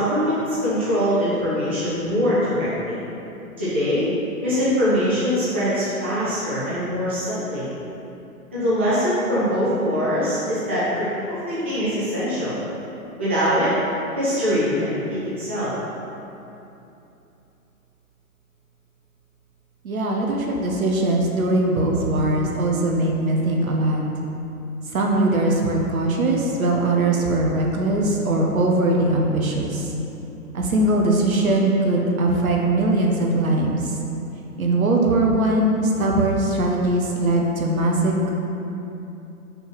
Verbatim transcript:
governments control information more directly. Today, misinformation spreads faster and more subtly. And the lesson from both wars is that critical thinking is essential. Without it, history can repeat itself. Yeah, leadership decisions during both wars also make me think a lot. Some leaders were cautious, while others were reckless or overly ambitious. A single decision could affect millions of lives. In World War One, stubborn strategies led to massive